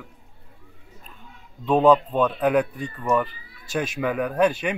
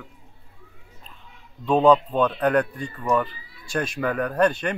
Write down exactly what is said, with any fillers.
Dolap var, elektrik var, çeşmeler, her şey